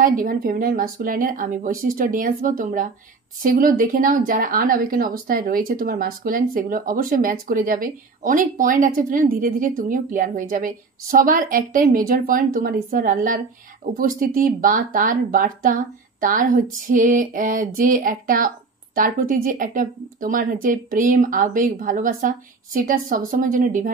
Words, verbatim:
Divine feminine মাস্কুলাইনের আমি বৈশিষ্ট্য নিয়ে আসবো, তোমরা সেগুলো দেখে নাও। যারা আনঅ্যাওয়েকেন অবস্থায় রয়েছে তোমার মাস্কুলাইন, সেগুলো অবশ্যই ম্যাচ করে যাবে। অনেক পয়েন্ট আছে ফ্রেন্ড, ধীরে ধীরে তুমিও ক্লিয়ার হয়ে যাবে। সবার একটাই মেজর পয়েন্ট, তোমার ঈশ্বর আল্লাহর উপস্থিতি বা তার বার্তা, তার হচ্ছে যে একটা তার প্রতি যে একটা তোমার হচ্ছে প্রেম, আবেগ, ভালোবাসা, সেটা সবসময় যেন ডিভাইন